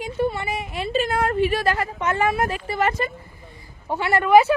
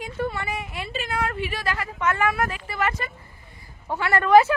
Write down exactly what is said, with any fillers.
কিন্তু মানে এন্ট্রি নেওয়ার ভিডিও দেখাতে পারলাম না, দেখতে পাচ্ছেন ওখানে রয়েছে।